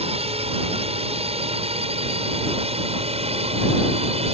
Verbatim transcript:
(no speech)